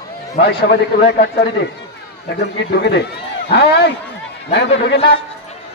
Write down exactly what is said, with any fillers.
ভাই সবাই দেখতে ভাই কাট চারি দে একদম কি ঢুকে দে হ্যাঁ লাগে তো ঢুকে না